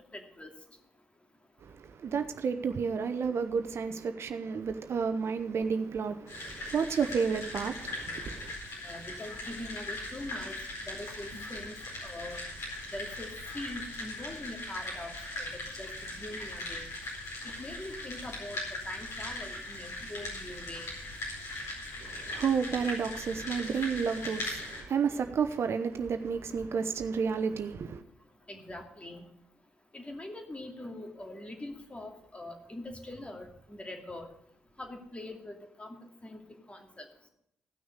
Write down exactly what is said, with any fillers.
unexpected twist. That's great to hear. I love a good science fiction with a mind bending plot. What's your favorite part? Uh, without giving away too much, there is a sense of there is a scene involving a paradox that just blew me away. It made me think about the time travel in a whole new way. Oh, paradoxes. My brain loves those. I'm a sucker for anything that makes me question reality. Exactly. It reminded me to a little of uh, Interstellar in the record, how it played with the complex scientific concepts.